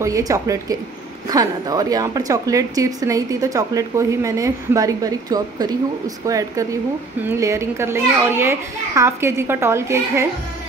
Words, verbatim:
तो ये चॉकलेट के खाना था और यहाँ पर चॉकलेट चिप्स नहीं थी तो चॉकलेट को ही मैंने बारीक बारीक चॉप करी हूँ, उसको ऐड कर रही हूँ, लेयरिंग कर लेंगे। और ये हाफ़ के जी का टॉल केक है